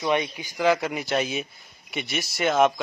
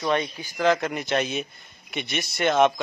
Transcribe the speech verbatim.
अगुवाई किस तरह करनी चाहिए कि जिससे आपका